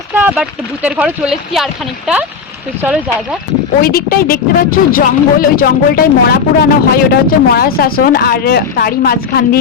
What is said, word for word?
But ভূতের ঘরে চলে এসেছি আর খানিকটা, তো চলো যা যাক। ওই দিকটাই দেখতে পাচ্ছ জঙ্গল, ওই জঙ্গলটাই মরা পুরানো হয়, ওটা হচ্ছে মরা শাসন, আর তারই মাঝখান দিয়ে